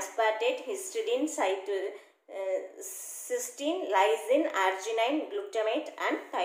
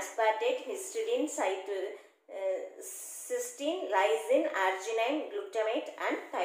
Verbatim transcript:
aspartate, histidine, cysteine, lisin, arginine, glutamate and thyroid.